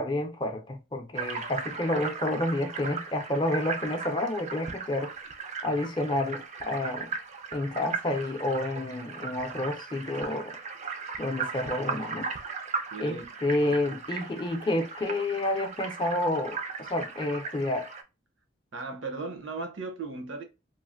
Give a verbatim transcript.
bien fuerte, porque casi que lo ves todos los días, tienes que hasta lo ves los fines de semana porque tienes que estudiar adicional eh, en casa y, o en, en otro sitio donde se reúna, ¿no? Este, ¿y, y qué, qué habías pensado, o sea, eh, estudiar? Ah, perdón, nada más te iba a preguntar,